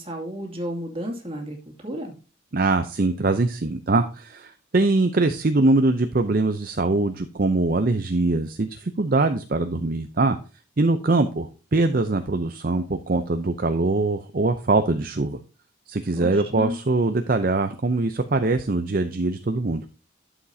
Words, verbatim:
saúde ou mudança na agricultura? Ah, sim, trazem sim, tá? Tem crescido o número de problemas de saúde, como alergias e dificuldades para dormir, tá? E no campo, perdas na produção por conta do calor ou a falta de chuva. Se quiser, eu Poxa. posso detalhar como isso aparece no dia a dia de todo mundo.